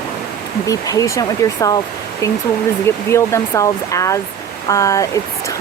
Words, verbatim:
Be patient with yourself. Things will reveal themselves as uh, it's